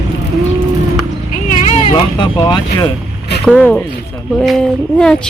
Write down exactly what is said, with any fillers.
Blanca Borgia. Cô, nghe chị